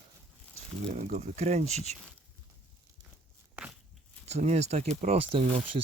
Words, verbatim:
Spróbujemy go wykręcić. Co nie jest takie proste mimo wszystko.